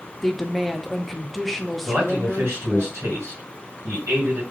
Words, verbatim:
They demand unconditional surrender. Selecting a fish to his taste, he ate it